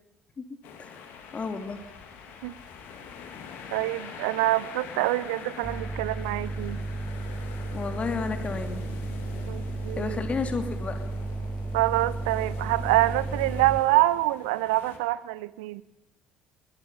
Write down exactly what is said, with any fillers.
اه والله. طيب انا اتبسطت قوي بجد فعلا بالكلام معاكي. والله وانا كمان. يبقى خلينا اشوفك بقى. خلاص تمام، هبقى انزل اللعبة بقى ونبقى نلعبها سوا احنا الاتنين.